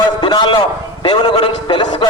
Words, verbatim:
దినాల్లో దేవుని గురించి తెలుసుకొని